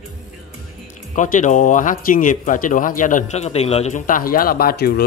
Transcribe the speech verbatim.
Có chế độ hát chuyên nghiệp và chế độ hát gia đình rất là tiện lợi cho chúng ta, giá là ba triệu rưỡi.